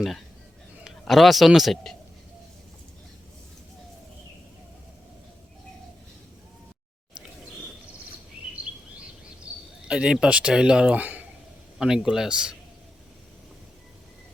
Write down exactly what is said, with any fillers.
अरवास उनसठ এই পাশটা হইলো আরো অনেকগুলো আছে।